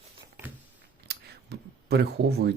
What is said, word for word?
переховують